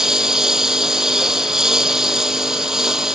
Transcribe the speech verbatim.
(no speech)